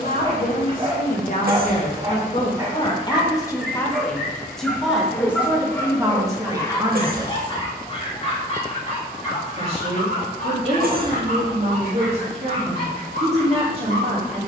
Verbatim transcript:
This staying downstairs as both her and Mister Cassie to pause for a sort of involuntary onlookers. The shriek, with infinite moving mobility, killed him. He did not jump up at